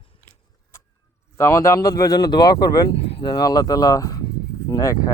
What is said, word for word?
তো আমাদের আমজাদ ভাইয়ের জন্য দোয়া করবেন যেন আল্লাহ তাআলা নেক